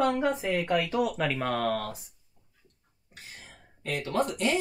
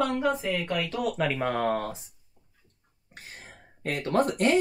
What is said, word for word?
番が正解となります。えっと、まず、A